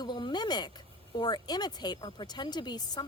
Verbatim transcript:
will mimic or imitate or pretend to be something